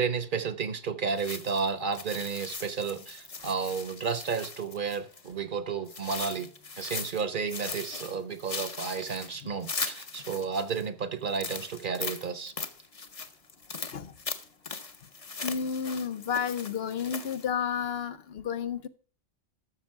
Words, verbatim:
Any special things to carry with, or are there any special uh, dress styles to wear we go to Manali? Since you are saying that it's uh, because of ice and snow, so are there any particular items to carry with us? Mm, while going to the going to